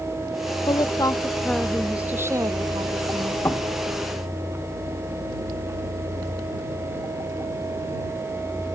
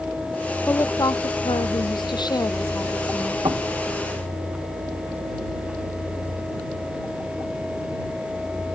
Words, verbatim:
full of thoughts of her who used to share those happy scenes.